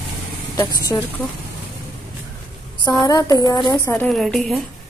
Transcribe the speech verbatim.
Texture को। सारा तैयार है, सारा रेडी है।